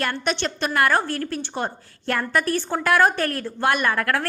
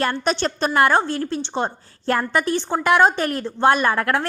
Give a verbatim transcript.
ఎంత చెప్తున్నారో వినిపించుకోరు, ఎంత తీసుకుంటారో తెలియదు, వాళ్ళు అడగడమే